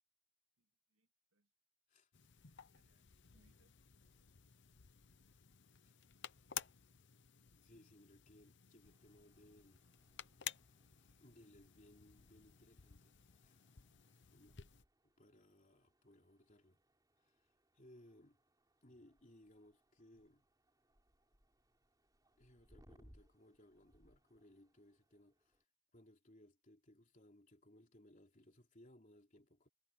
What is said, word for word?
Sì, sì, perché, che mettono de- delle bien, bien interesantes ¿no? Para poder abordarlo. Eh, y, y digamos que eh, otra pregunta, como ya hablando de Marco Aurelio y todo ese tema, cuando estudiaste, ¿te gustaba mucho como el tema de la filosofía o más bien poco?